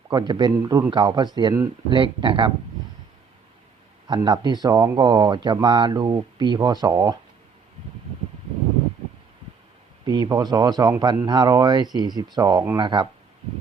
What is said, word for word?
ก็จะเป็นรุ่นเก่าพระเศียรเล็กนะครับอันดับที่สองก็จะมาดูปีพศปีพศสองพันห้าร้อยสี่สิบสองนะครับ